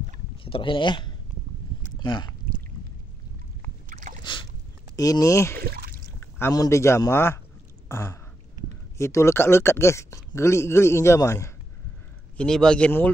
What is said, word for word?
Saya taruh sini ya. Nah, ini amun dia jama, ah, itu lekat-lekat guys, geli-geli ini jamanya. Ini bagian mulut.